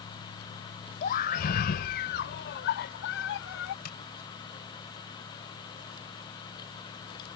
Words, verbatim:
(no speech)